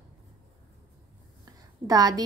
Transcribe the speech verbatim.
दादी